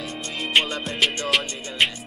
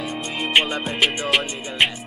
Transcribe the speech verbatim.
Pull up at the door, nigga, let's